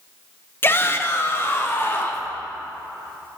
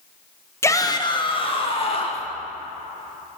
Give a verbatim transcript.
(no speech)